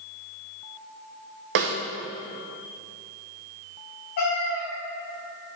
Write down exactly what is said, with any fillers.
(no speech)